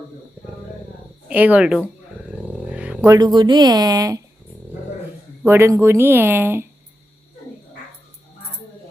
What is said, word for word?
ए गोल्डू गोल्डू गुनू आहे गोल्डन गुनी आहे.